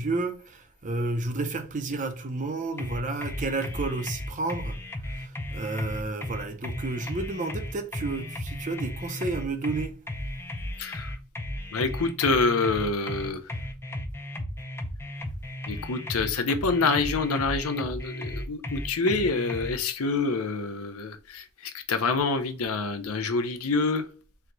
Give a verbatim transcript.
Dieu, euh, je voudrais faire plaisir à tout le monde, voilà, quel alcool aussi prendre. Euh, voilà, et donc euh, je me demandais peut-être que, si tu as des conseils à me donner. Bah écoute, euh... écoute, ça dépend de la région, dans la région dans, dans, où tu es. Euh, est-ce que, euh, est-ce que tu as vraiment envie d'un, d'un joli lieu?